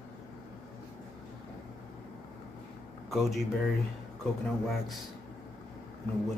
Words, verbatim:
goji berry coconut wax, and a wood